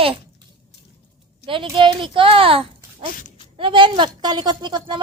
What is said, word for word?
Girly-girly ko. Ay, ano ba yan? Magkalikot-likot naman.